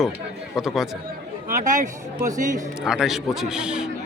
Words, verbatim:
কত কথা? আঠাশ পঁচিশ। আঠাশ পঁচিশ।